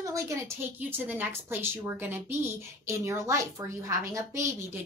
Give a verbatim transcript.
Definitely going to take you to the next place you were going to be in your life. Were you having a baby? Did